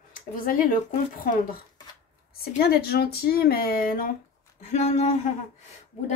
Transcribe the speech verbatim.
Et vous allez le comprendre. C'est bien d'être gentil, mais non. Non, non. Au bout d'un